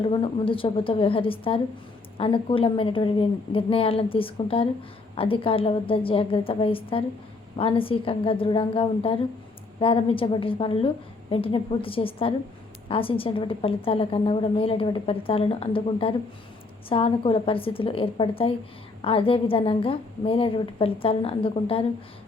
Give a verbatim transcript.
ముందు చూపుతో వ్యవహరిస్తారు. అనుకూలమైనటువంటి నిర్ణయాలను తీసుకుంటారు. అధికారుల వద్ద జాగ్రత్త వహిస్తారు. మానసికంగా దృఢంగా ఉంటారు. ప్రారంభించబడిన పనులు వెంటనే పూర్తి చేస్తారు. ఆశించినటువంటి ఫలితాల కన్నా కూడా మేలైనటువంటి ఫలితాలను అందుకుంటారు. సానుకూల పరిస్థితులు ఏర్పడతాయి. అదే విధంగా మేలైనటువంటి ఫలితాలను అందుకుంటారు.